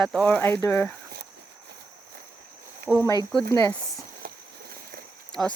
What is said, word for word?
or either, oh my goodness. Oh,